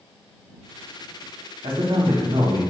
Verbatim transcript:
As the number denoted,